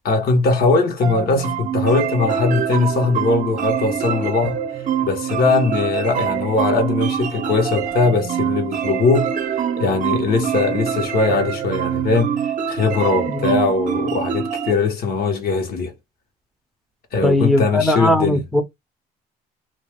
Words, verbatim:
أنا كنت حاولت مع الأسف كنت حاولت مع حد تاني صاحبي برضه وحاولت أوصلهم لبعض. بس ده إن لأ، يعني هو على قد ما هي شركة كويسة وبتاع، بس اللي بيطلبوه يعني لسه لسه شوية عادي شوية، يعني فاهم، خبرة وبتاع و- وحاجات كتيرة لسه ما هوش جاهز ليها. آه، وكنت طيب انا همشيله اعرف الدنيا.